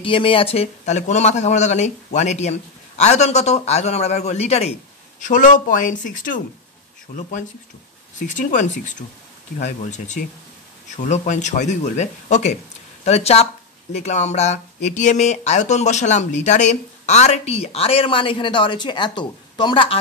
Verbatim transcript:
ATM এ আছে, তাহলে কোনো মাথা ঘামানোর দরকার নেই, ওয়ান এটিএম। আয়তন কত? আয়তন আমরা ব্যবহার করব লিটারে, ষোলো পয়েন্ট সিক্স টু ষোলো point six to sixteen point six two কীভাবে বলছে, ছি ষোলো পয়েন্ট ছয় দুই বলবে। ওকে, তাহলে চাপ লিখলাম আমরা এটিএম এ, আয়তন বসালাম লিটারে, আর টি, আর এর মান এখানে দেওয়া রয়েছে এত। তো আমরা